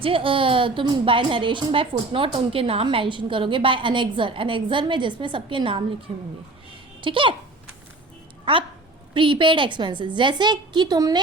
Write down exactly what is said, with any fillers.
तुम bye narration bye footnote उनके नाम मेंशन करोगे, बाय एनेक्सर एनेक्सर में जिसमें सबके नाम लिखे होंगे, ठीक है। अब प्रीपेड एक्सपेंसेस, जैसे कि तुमने